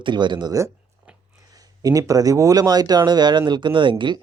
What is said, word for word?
ത്തിൽ വരുന്നത്. ഇനി പ്രതികൂലമായിട്ടാണ് വ്യാഴം നിൽക്കുന്നതെങ്കിൽ